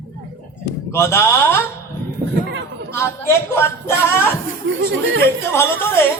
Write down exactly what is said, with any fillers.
গদা আজকে কথা শুনি দেখতে ভালো তো রে।